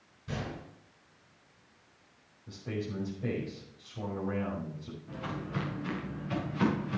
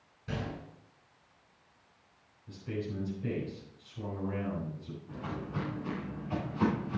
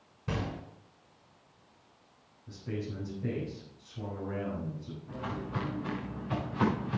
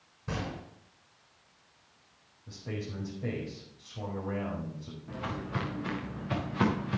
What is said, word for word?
The spaceman's face swung around.